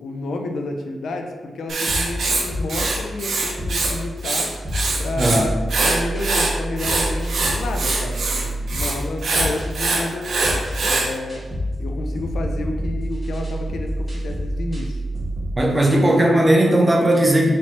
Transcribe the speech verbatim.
o nome das atividades, porque elas simplesmente mostram e você tem que comunicar para a melhor nada, cara. Uma aula é, eu consigo fazer o que, o que ela estava querendo que eu fizesse desde o início. Mas, mas de qualquer maneira, então dá para dizer que